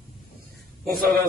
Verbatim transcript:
Bonsoir.